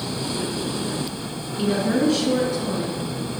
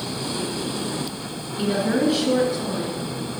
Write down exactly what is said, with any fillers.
In a very short time,